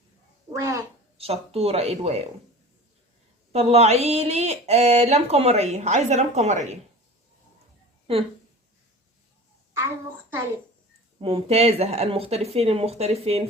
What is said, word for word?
واو. شطورة الواو. طلعي لي آه لام قمرية، عايزة لام قمرية. هم. المختلف. ممتازة. المختلف فين؟ المختلف فين؟